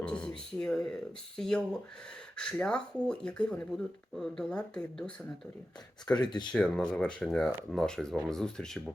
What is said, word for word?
протязі всього шляху, який вони будуть долати до санаторію. Скажіть ще на завершення нашої з вами зустрічі, бо